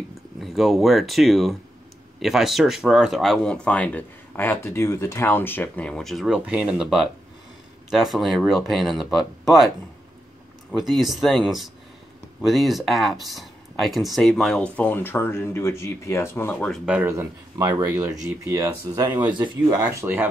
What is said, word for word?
go where to, if I search for Arthur, I won't find it. I have to do the township name, which is a real pain in the butt. Definitely a real pain in the butt. But with these things, with these apps, I can save my old phone and turn it into a G P S, one that works better than my regular G P Ss. Anyways, if you actually have